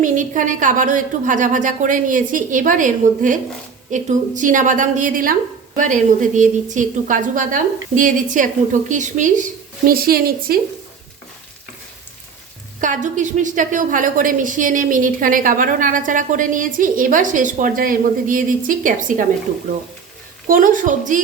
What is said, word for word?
Minute খানেক আবারও একটু ভাজা ভাজা করে নিয়েছি। এবার এর মধ্যে একটু চীনা বাদাম দিয়ে দিলাম। এবার এর মধ্যে দিয়ে দিচ্ছি একটু কাজু বাদাম, দিয়ে দিচ্ছি এক মুঠো কিশমিশ, মিশিয়ে নিচ্ছি। কাজু কিশমিশটাকেও ভালো করে মিশিয়ে নিয়ে মিনিট খানেক আবারও নাড়াচাড়া করে নিয়েছি। এবার শেষ পর্যায়ে এর মধ্যে দিয়ে দিচ্ছি ক্যাপসিকামের টুকরো। কোনো সবজি